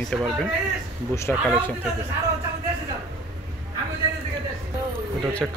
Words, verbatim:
নিতে পারবেন booster collection থেকে। এটা হচ্ছে